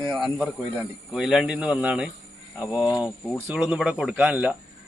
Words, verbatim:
അൻവർ കൊയിലാണ്ടി കൊയിലാണ്ടിന്ന് വന്നാണ്. അപ്പോൾ ഫ്രൂട്ട്സുകളൊന്നും ഇവിടെ കൊടുക്കാനില്ല.